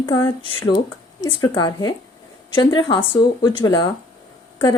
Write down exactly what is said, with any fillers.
का श्लोक इस प्रकार है। चंद्रहासो उज्ज्वला